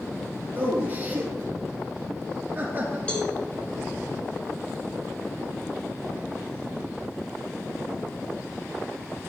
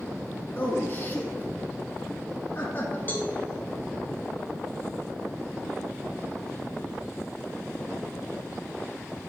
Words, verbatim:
Holy shit.